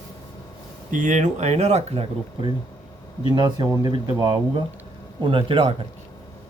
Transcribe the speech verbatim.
ਤੀਰੇ ਨੂੰ ਐਂ ਨਾ ਰੱਖ ਲਿਆ ਕਰੋ ਉੱਪਰ ਇਹਨੂੰ, ਜਿੰਨਾ ਸਿਉਣ ਦੇ ਵਿੱਚ ਦਬਾਅ ਆਊਗਾ ਉਹਨਾਂ ਚੜ੍ਹਾ ਕਰਕੇ।